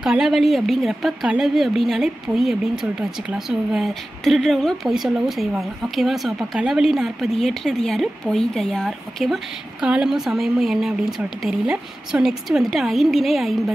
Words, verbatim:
களவழி அப்படிங்கிறப்ப களவு அப்படின்னாலே பொய் அப்படின்னு சொல்லிட்டு வச்சுக்கலாம். ஸோ திருடுறவங்க பொய் சொல்லவும் செய்வாங்க. ஓகேவா? ஸோ அப்போ களவழி நாற்பது ஏற்றினது யார்? பொய்கையார். ஓகேவா? காலமும் சமயமும் என்ன அப்படின்னு சொல்லிட்டு தெரியல. ஸோ நெக்ஸ்ட் வந்துட்டு ஐந்தினை ஐம்பது